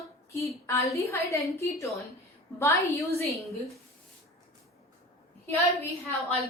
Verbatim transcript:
aldehyde and ketone by using, here we have